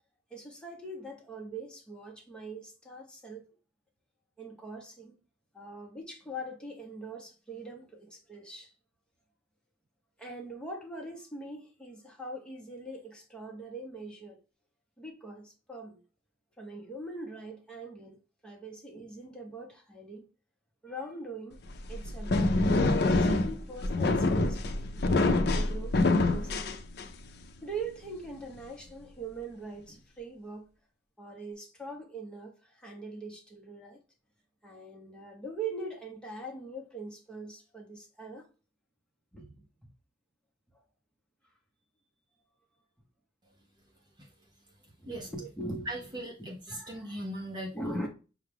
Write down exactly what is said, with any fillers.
A society that always watch my star self encouraging uh, which quality endorse freedom to express. And what worries me is how easily extraordinary measured because permanent. From a human right angle, privacy isn't about hiding wrongdoing, it's about protecting personal space and growth personally. Do you think international human rights framework or is strong enough handle digital right? And uh, do we need entire new principles for this era? Yes, I feel existing human right